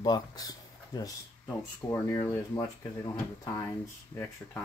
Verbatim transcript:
bucks just don't score nearly as much because they don't have the tines, the extra tines.